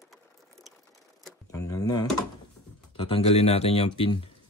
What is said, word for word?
Tanggal na. Tatanggalin natin yung pin.